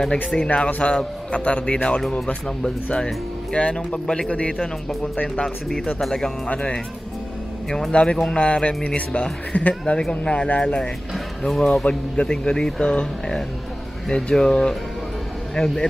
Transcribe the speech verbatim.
Nagstay na ako sa Qatar, di na ako lumabas ng bansa eh. Kaya nung pagbalik ko dito, nung papunta yung taxi dito, talagang ano eh, yung dami kong na-reminisce ba? Dami kong naalala eh. Nung uh, pagdating ko dito, ayan, medyo, ayan,